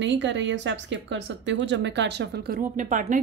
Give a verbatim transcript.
नहीं कर रही है उसे आप स्किप कर सकते हो। जब मैं कार्ड शफल करूँ अपने पार्टनर